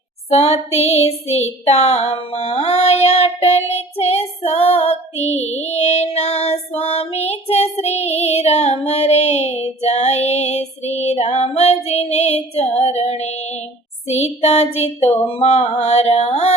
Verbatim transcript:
સતી સીતામાં અટલી છે શક્તિ, એના સ્વામી છે શ્રી રામ રે, જાય શ્રી રામજીને ચરણે. સીતાજી તો મારા